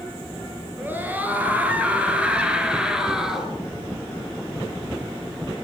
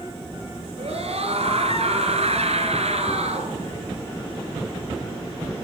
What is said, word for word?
(no speech)